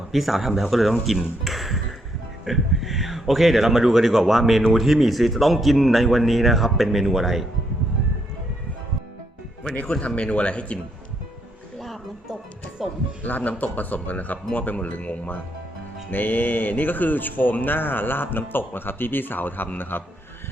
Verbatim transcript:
พี่สาวทำแล้วก็เลยต้องกินโอเคเดี๋ยวเรามาดูกันดีกว่าว่าเมนูที่หมี่ซีจะต้องกินในวันนี้นะครับเป็นเมนูอะไรวันนี้คุณทำเมนูอะไรให้กินลาบน้ำตกผสมลาบน้ำตกผสมกันนะครับมั่วไปหมดเลยงงมากนี่นี่ก็คือโฉมหน้าลาบน้ำตกนะครับที่พี่สาวทำนะครับ